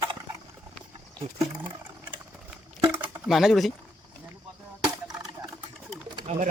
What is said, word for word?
Mana dulu sih?